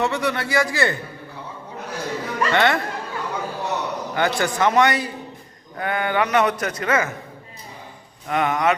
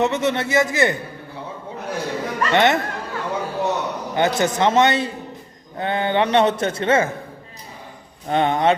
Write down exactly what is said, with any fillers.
হবে তো নাকি আজকে? হ্যাঁ আচ্ছা, সামাই রান্না হচ্ছে আজকে না? আর